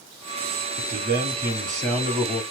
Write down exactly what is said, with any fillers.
To them came the sound of a horse.